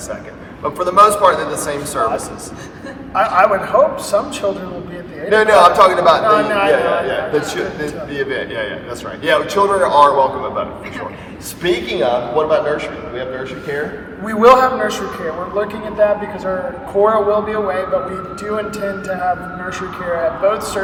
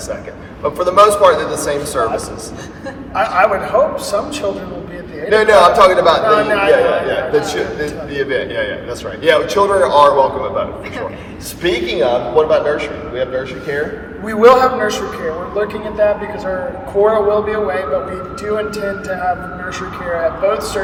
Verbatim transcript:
second. But for the most part, they're the same services. I, I would hope some children will be at the eight No, no, I'm talking about the, no, no, yeah, yeah, yeah, the, the, the event. Yeah, yeah, that's right. Yeah, children are welcome at both, for sure. Speaking of, what about nursery? Do we have nursery care? We will have nursery care. We're looking at that because our Cora will be away, but we do intend to have nursery care at both services.